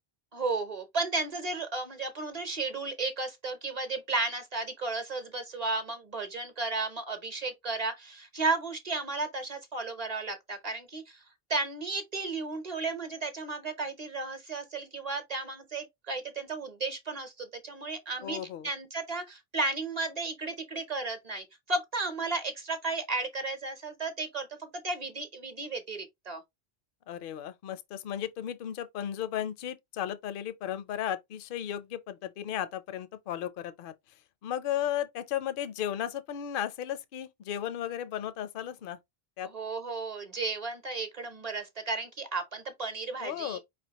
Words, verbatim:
हो, हो. पण त्यांचं जर अ, म्हणजे आपण म्हणतो ना शेड्यूल एक असतं किंवा ते प्लॅन असतात. आधी कळसच बसवा, मग भजन करा, मग अभिषेक करा. ह्या गोष्टी आम्हाला तशाच फॉलो कराव्या लागतात. कारण की त्यांनी एक ते लिहून ठेवलंय म्हणजे त्याच्यामागे काहीतरी रहस्य असेल किंवा त्यामागचा एक काहीतरी त्यांचा उद्देश पण असतो. त्याच्यामुळे आम्ही हो, हो. त्यांच्या त्या प्लॅनिंगमध्ये इकडे-तिकडे करत नाही. फक्त आम्हाला एक्स्ट्रा काही ॲड करायचं असेल तर ते करतो. फक्त त्या विधी विधी व्यतिरिक्त. अरे वाह! मस्तच. म्हणजे तुम्ही तुमच्या पणजोबांची चालत आलेली परंपरा अतिशय योग्य पद्धतीने आतापर्यंत फॉलो करत आहात. मग अ, त्याच्यामध्ये जेवणाचं पण असेलच की जेवण वगैरे बनवत असालच ना त्यात? हो, हो. जेवण तर एक नंबर असतं. कारण की आपण तर पनीर भाजी, हो.